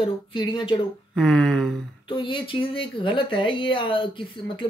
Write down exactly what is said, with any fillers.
करो, सीढ़ियां चढ़ो। तो ये चीज एक गलत है। ये किस मतलब